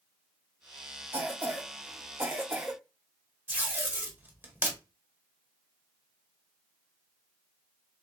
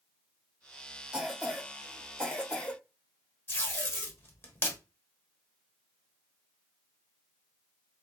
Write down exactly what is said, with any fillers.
(no speech)